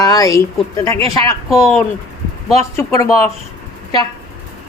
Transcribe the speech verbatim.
এই করতে থাকে সারাক্ষণ। বস, চুপ করে বস, যা।